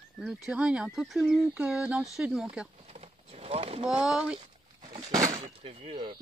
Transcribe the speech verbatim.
Le terrain il est un peu plus mou que dans le sud, mon cœur. Tu crois ? Bah oui. Parce que j'ai prévu euh,